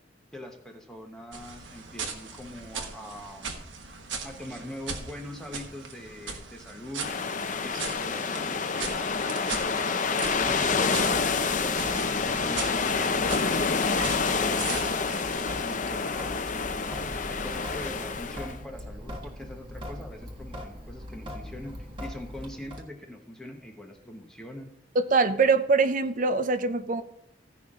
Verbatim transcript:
que las personas empiecen como a, a tomar nuevos buenos hábitos de, de salud. Para salud, porque esa es otra cosa, a veces promocionan cosas que no funcionan y son conscientes de que no funcionan e igual las promocionan. Total, pero por ejemplo, o sea, yo me pongo